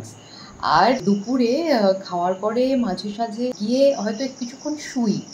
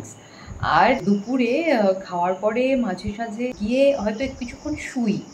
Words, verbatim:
আর দুপুরে খাওয়ার পরে মাঝে সাঝে গিয়ে হয়তো কিছুক্ষণ শুই।